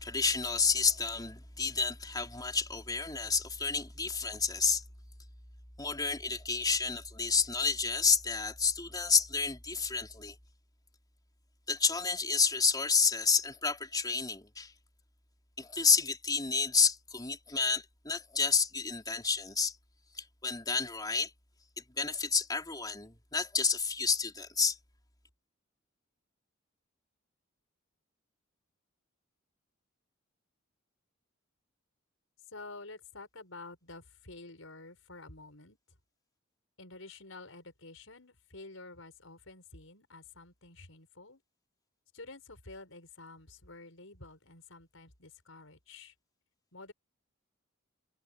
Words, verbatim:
Traditional system didn't have much awareness of learning differences. Modern education at least acknowledges that students learn differently. The challenge is resources and proper training. Inclusivity needs commitment, not just good intentions. When done right, it benefits everyone, not just a few students. So let's talk about the failure for a moment. In traditional education, failure was often seen as something shameful. Students who failed exams were labeled and sometimes discouraged. Modern